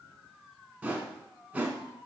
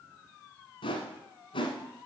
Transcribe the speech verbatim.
(no speech)